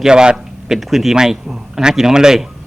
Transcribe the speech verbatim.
เกี่ยวว่าเป็นพื้นที่ใหม่มันหากินของมันเลย